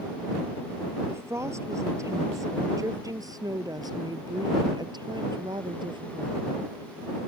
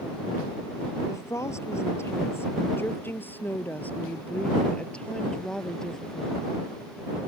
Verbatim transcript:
The frost was intense, and drifting snow dust made breathing at times rather difficult.